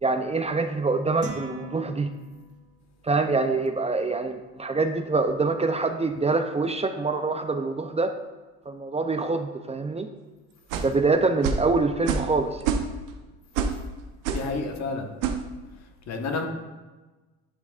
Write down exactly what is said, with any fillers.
يعني ايه الحاجات اللي تبقى قدامك بالوضوح دي؟ فاهم يعني يبقى يعني الحاجات دي تبقى قدامك كده، حد يديها لك في وشك مره واحده بالوضوح ده، فالموضوع بيخض فاهمني. ده بدايه من اول الفيلم خالص. دي حقيقة فعلا، لأن أنا